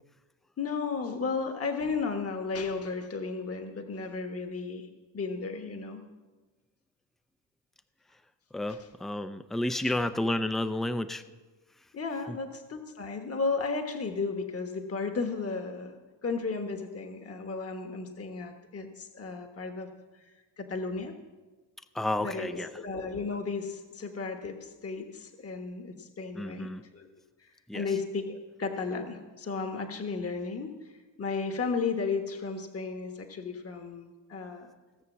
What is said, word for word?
No, well, I've been on a layover to England, but never really been there, you know. Well, um, at least you don't have to learn another language. Yeah, that's that's nice. No, well, I actually do because the part of the country I'm visiting, uh, well, I'm I'm staying at, it's uh, part of Catalonia. Oh, That okay, yeah. it's uh, you know these separative states in, in Spain, right? Mm-hmm. And they Yes. speak Catalan. So I'm actually learning. My family that it's from Spain is actually from uh,